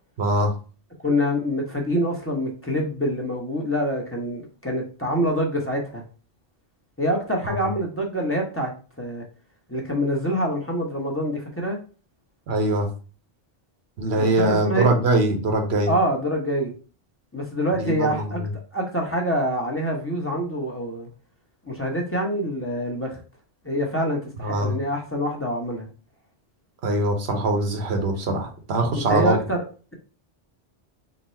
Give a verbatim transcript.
اه. كنا متفاجئين اصلا من الكليب اللي موجود. لا لا، كان كانت عامله ضجه ساعتها. هي اكتر حاجه آه. عملت ضجه اللي هي بتاعت آه، اللي كان منزلها على محمد رمضان دي، فاكرها؟ ايوه، اللي مش هي فاكر اسمها دورك ايه. جاي دورك جاي. اه، دورك جاي. بس دي دلوقتي هي برضه. اكتر اكتر حاجه عليها فيوز عنده او مشاهدات، يعني ال- البخت. هي فعلا تستحق لان اه. هي احسن واحده عملها. ايوه بصراحة، وز حلو بصراحة. تعال نخش انت على ايه ضب. اكتر؟